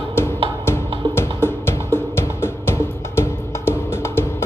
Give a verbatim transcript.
(no speech)